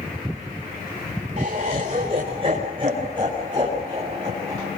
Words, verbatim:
(no speech)